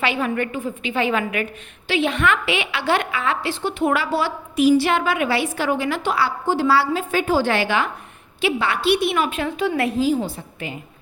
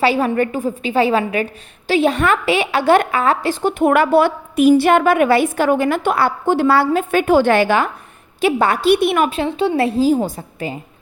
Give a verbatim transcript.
Five hundred to fifty five hundred. तो यहाँ पे अगर आप इसको थोड़ा बहुत तीन चार बार रिवाइज़ करोगे ना तो आपको दिमाग में फिट हो जाएगा कि बाकी तीन ऑप्शंस तो नहीं हो सकते हैं।